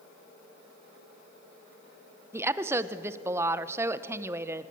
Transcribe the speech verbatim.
The episodes of this ballad are so attenuated